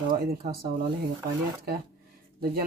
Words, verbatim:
waa idinkaas walaalahayga qaaliyaadka